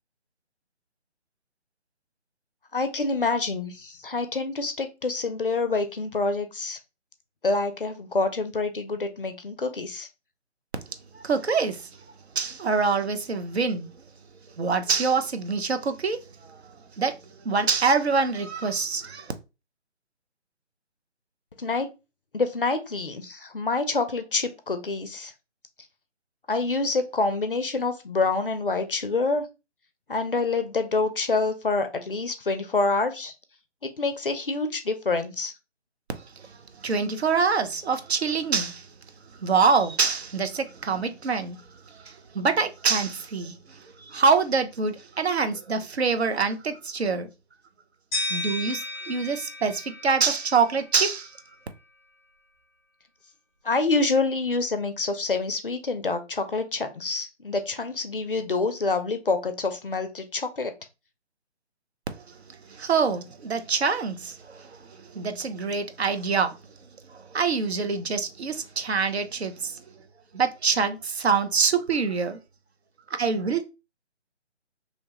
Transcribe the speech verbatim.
I can imagine. I tend to stick to simpler baking projects, like I've gotten pretty good at making cookies. Cookies are always a win. What's your signature cookie? That one everyone requests. Definite, definitely, my chocolate chip cookies. I use a combination of brown and white sugar and I let the dough chill for at least twenty-four hours. It makes a huge difference. twenty-four hours of chilling. Wow, that's a commitment. But I can see how that would enhance the flavor and texture. Do you s- use a specific type of chocolate chip? I usually use a mix of semi sweet and dark chocolate chunks. The chunks give you those lovely pockets of melted chocolate. Oh, the chunks. That's a great idea. I usually just use standard chips, but chunks sound superior. I will